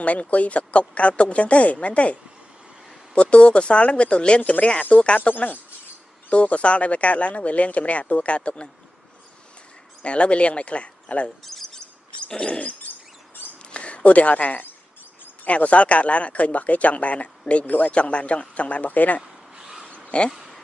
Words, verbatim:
mình quay giật cọc cao tung chẳng thế mình thế bộ tua của sao lắm với tụi liên chấm ra tua cao tung nè tua của sao đây với cá lắm nó về liên chấm ra tua cao tung nè nè lấy về liên mày là lời ưu thì họ thà à của sao cá lắm khơi bỏ cái chồng bàn nè định lụa chồng bàn trong chồng bàn bỏ cái nè